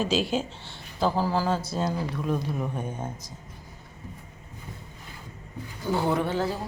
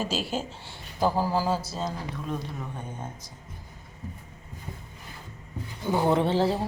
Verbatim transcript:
দেখে তখন মনে হচ্ছে যেন ধুলো ধুলো হয়ে আছে। ভোরবেলা যখন